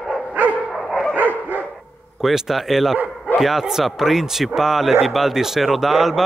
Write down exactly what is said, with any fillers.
Questa è la piazza principale di Val di Serro d'Alba.